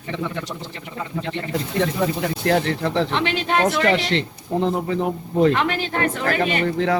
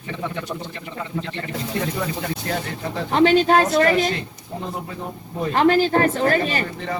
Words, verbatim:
How many times already? How many times already?